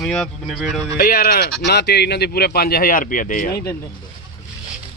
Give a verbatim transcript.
ਨਿਬੇੜੋ ਯਾਰ ਨਾ ਤੇਰੀ ਨਾ ਦੇ ਪੂਰੇ ਪੰਜ ਹਜ਼ਾਰ ਰੁਪਇਆ ਦੇ ਯਾਰ ਨਹੀਂ ਦਿੰਦੇ